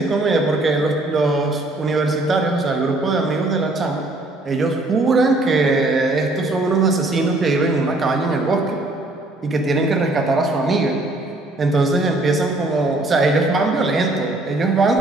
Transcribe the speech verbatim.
comedia porque los, los universitarios, o sea, el grupo de amigos de la chama, ellos juran que estos son unos asesinos que viven en una cabaña en el bosque y que tienen que rescatar a su amiga. Entonces empiezan como, o sea, ellos van violentos, ellos van